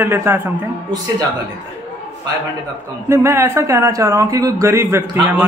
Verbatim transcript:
लेता है समथिंग, उससे ज्यादा लेता है, फाइव हंड्रेड आप कम। नहीं, मैं ऐसा कहना चाह रहा हूँ कि कोई गरीब व्यक्ति है,